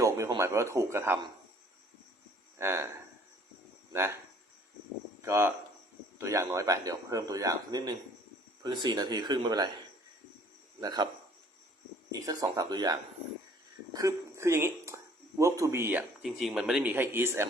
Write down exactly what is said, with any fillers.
โยคมีความหมายแปลว่าถูกกระทำอ่านะก็ตัวอย่างน้อยไปเดี๋ยวเพิ่มตัวอย่างนิดนึงเพิ่งสี่นาทีครึ่งไม่เป็นไรนะครับอีกสักสองสามตัวอย่างคือคืออย่างนี้ verb to be อ่ะจริงๆมันไม่ได้มีแค่ is am